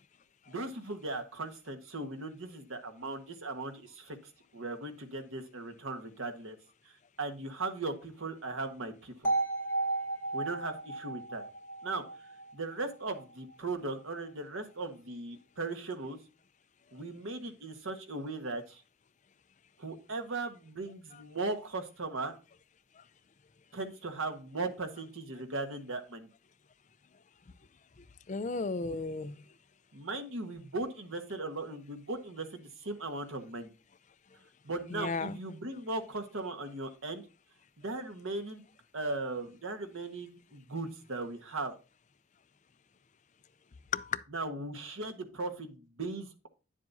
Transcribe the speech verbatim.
Those people, they are constant, so we know this is the amount, this amount is fixed. We are going to get this in return regardless. And you have your people, I have my people. We don't have issue with that. Now, the rest of the product, or the rest of the perishables, we made it in such a way that whoever brings more customer tends to have more percentage regarding that money. Oh. Mind you, we both invested a lot, we both invested the same amount of money. But now, yeah. if you bring more customer on your end, that remaining, uh, that remaining goods that we have, now we'll share the profit based